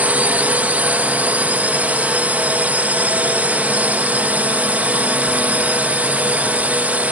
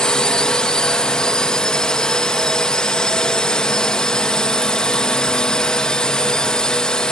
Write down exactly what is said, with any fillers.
(no speech)